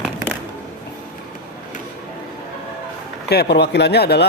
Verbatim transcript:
Oke, perwakilannya adalah